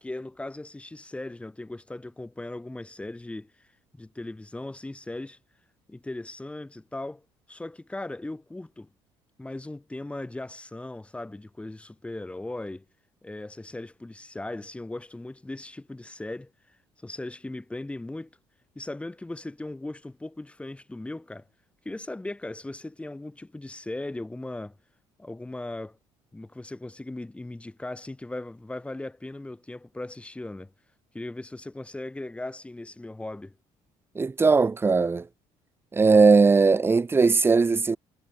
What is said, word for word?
que é, no caso, é assistir séries, né? Eu tenho gostado de acompanhar algumas séries de, de televisão, assim, séries interessantes e tal. Só que, cara, eu curto mais um tema de ação, sabe? De coisas de super-herói, é, essas séries policiais, assim, eu gosto muito desse tipo de série. São séries que me prendem muito. E sabendo que você tem um gosto um pouco diferente do meu, cara, eu queria saber, cara, se você tem algum tipo de série, alguma, alguma, uma que você consiga me, me indicar, assim, que vai, vai valer a pena o meu tempo para assistir, né? Queria ver se você consegue agregar, assim, nesse meu hobby. Então, cara, é, entre as séries assim.